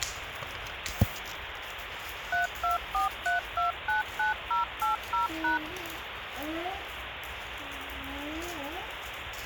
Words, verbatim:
(no speech)